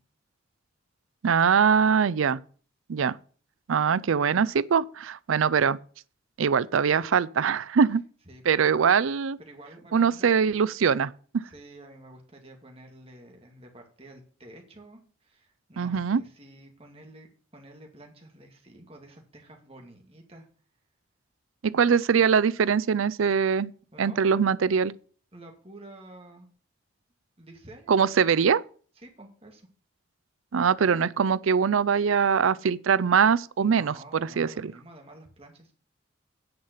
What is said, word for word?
Ah, ya, ya. Ah, qué buena, sí, pues. Bueno, pero igual todavía falta. Sí, Pero pero, igual pero igual uno bacán se ver. ilusiona. Sí, a mí me gustaría ponerle de partida el techo. No sé Ujú. si ponerle, ponerle planchas de zinc o de esas tejas bonitas. ¿Y cuál sería la diferencia en ese, entre los No, materiales? la pura diseño ¿Cómo se nomás. vería? Sí, pues eso. Ah, pero no es como que uno vaya a filtrar más o menos, No, por así no, da lo decirlo. mismo, además las planchas.